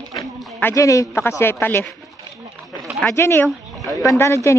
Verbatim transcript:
Ah, Jenny, pakasya pa left. Ah, Jenny, oh. Banda na, Jenny.